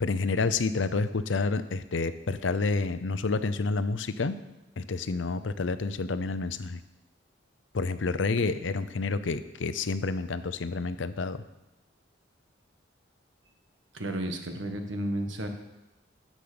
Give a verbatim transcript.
Pero en general sí, trato de escuchar, este, prestarle no solo atención a la música, este, sino prestarle atención también al mensaje. Por ejemplo, el reggae era un género que, que siempre me encantó, siempre me ha encantado. Claro, y es que el reggae tiene un mensaje.